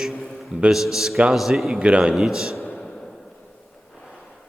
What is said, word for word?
bez skazy i granic,